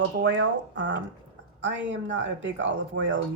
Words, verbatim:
Olive oil. Um, I am not a big olive oil